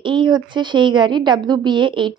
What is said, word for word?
এই হচ্ছে সেই গাড়ি ডাব্লিউ বি এ এইট